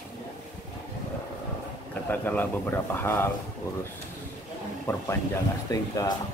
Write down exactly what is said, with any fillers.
katakanlah beberapa hal, urus perpanjangan S T N K,